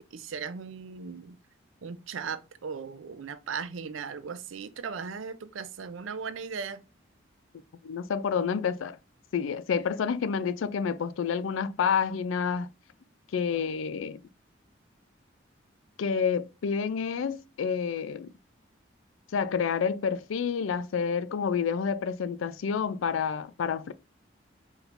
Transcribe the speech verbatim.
hicieras un, un chat o una página, algo así, trabajas de tu casa, es una buena idea. No sé por dónde empezar. Sí, sí hay personas que me han dicho que me postule algunas páginas que, que piden es, eh, o sea, crear el perfil, hacer como videos de presentación para, para